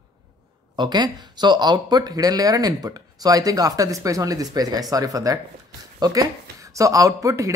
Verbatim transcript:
Okay, so output, hidden layer and input. So I think after this page only this page guys, sorry for that. Okay, so output, hidden